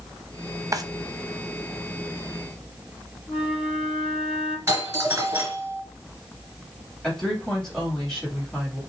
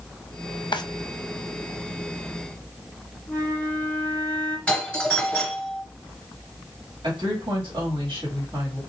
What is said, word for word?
At three points only should we find